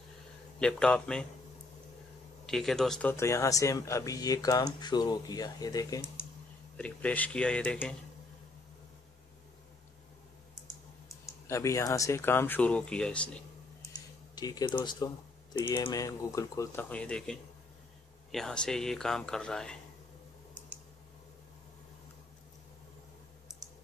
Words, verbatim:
Laptop में। ठीक है दोस्तों, तो यहाँ से अभी ये काम शुरू किया, ये देखें, रिफ्रेश किया, ये देखें, अभी यहाँ से काम शुरू किया इसने। ठीक है दोस्तों, तो ये मैं गूगल खोलता हूँ, ये देखें, यहाँ से ये काम कर रहा है।